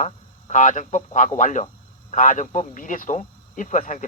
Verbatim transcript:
가정법 과거 완료, 가정법 미래수도 if가 사용됩니다.